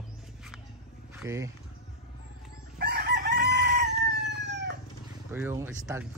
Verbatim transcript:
Okay. Ito yung stag